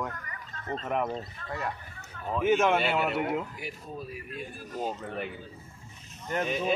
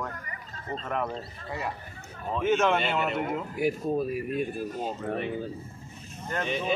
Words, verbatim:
वो खराब है ये दावा नहीं होना चाहिए ये को दे ये को वो मिल रही है